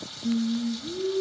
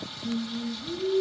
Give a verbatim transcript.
Mm-hmm.